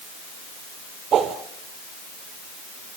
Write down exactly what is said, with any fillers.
(no speech)